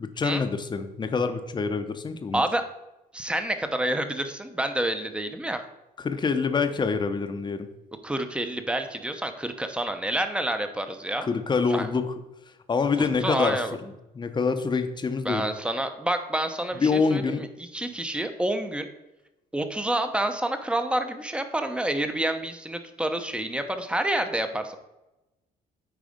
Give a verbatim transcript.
Bütçen Hı? nedir senin? Ne kadar bütçe ayırabilirsin ki bunun Abi için? sen ne kadar ayırabilirsin? Ben de belli değilim ya. kırk elli belki ayırabilirim diyelim. kırk elli belki diyorsan kırka sana neler neler yaparız ya. kırka lordluk. Ama bir de ne kadar süre, ne kadar süre gideceğimiz Ben değil. sana bak ben sana bir, Bir şey on söyleyeyim mi? gün. İki kişi on gün otuza ben sana krallar gibi şey yaparım ya. Airbnb'sini tutarız, şeyini yaparız. Her yerde yaparsın.